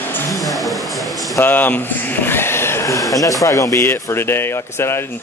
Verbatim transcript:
Um, and that's probably going to be it for today. Like I said, I didn't